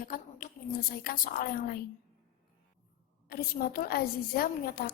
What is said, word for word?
untuk menyelesaikan soal yang lain. Rismatul Aziza menyatakan